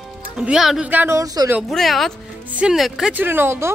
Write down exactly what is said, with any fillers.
Dünya Rüzgar doğru söylüyor. Buraya at. Şimdi kaç ürün oldu?